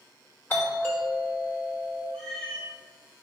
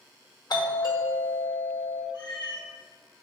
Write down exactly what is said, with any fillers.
(no speech)